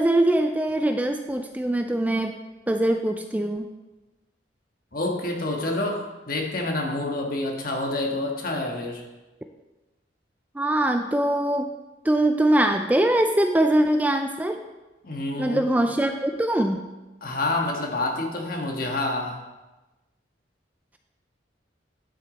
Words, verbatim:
Puzzle खेलते हैं, riddles पूछती हूँ मैं तुम्हें, पजल पूछती हूँ। ओके तो चलो देखते हैं, मेरा मूड अभी अच्छा हो जाए तो अच्छा है फिर। हाँ तो तुम तुम्हें आते हैं वैसे पजल के आंसर? हम्म, मतलब होशियार हो तुम? हाँ मतलब आती तो है मुझे, हाँ।